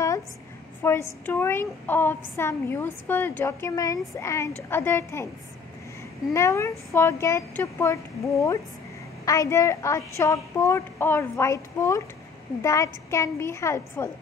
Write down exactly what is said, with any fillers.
for storing of some useful documents and other things. Never forget to put boards, either a chalkboard or whiteboard, that can be helpful.